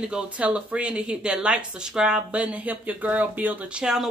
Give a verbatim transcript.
to go tell a friend to hit that like, subscribe button and help your girl build a channel.